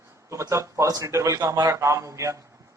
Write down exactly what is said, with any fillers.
तो मतलब first interval का हमारा काम हो गया।